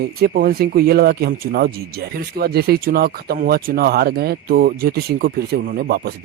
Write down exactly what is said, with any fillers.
इससे पवन सिंह को ये लगा कि हम चुनाव जीत जाए। फिर उसके बाद जैसे ही चुनाव खत्म हुआ, चुनाव हार गए, तो ज्योति सिंह को फिर से उन्होंने वापस